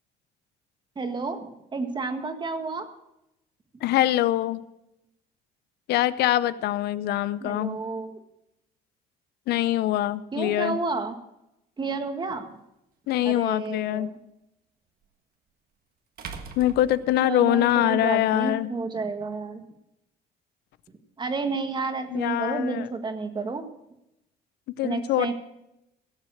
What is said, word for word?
Hello. Exam का क्या हुआ? हेलो। यार क्या बताऊं एग्जाम का। हेलो। नहीं हुआ क्यों, क्या क्लियर। हुआ? क्लियर हो गया? नहीं अरे, हुआ क्लियर। मेरे को तो इतना चलो रोना आ कोई रहा है बात नहीं, यार। हो जाएगा यार। अरे नहीं यार, ऐसे नहीं करो, यार दिल छोटा नहीं करो। दिल नेक्स्ट छोड़। टाइम